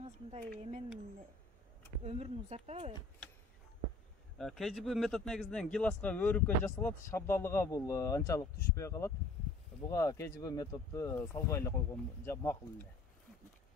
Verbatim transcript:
мындай эмен өмүрүн узартабы? кей джи би метод негизинен гиласка өрүккөн жасалат, шабдалыга бул анчалык түшпөй калат. Буга кей джи би методду салбай эле койгон макул эле.